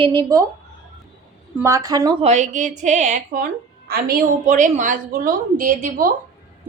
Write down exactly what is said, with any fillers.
নিব। মাখানো হয়ে গিয়েছে, এখন আমি উপরে মাছগুলো দিয়ে দিব।